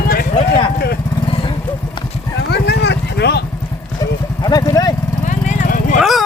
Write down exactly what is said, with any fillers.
เฮ้ยเนี่ยเอาได้ขึ้นเลย